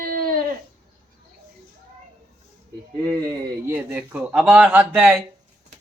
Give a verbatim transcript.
ये देखो আবার হাত দেয়